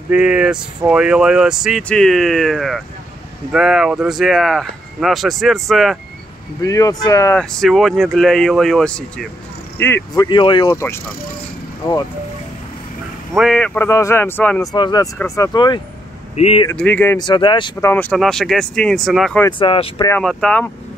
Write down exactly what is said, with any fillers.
This for Iloilo City. Да, вот, друзья, наше сердце бьется сегодня для Iloilo City. И в Илоило точно. Вот. Мы продолжаем с вами наслаждаться красотой и двигаемся дальше, потому что наша гостиница находится аж прямо там.